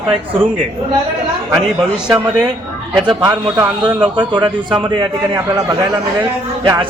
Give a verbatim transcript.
आता एक सुरुंग आहे आणि भविष्यामध्ये याचं फार मोठं आंदोलन लवकर थोड्या दिवसामध्ये या ठिकाणी आपल्याला बघायला मिळेल. या